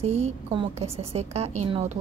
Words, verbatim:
así como que se seca y no dura.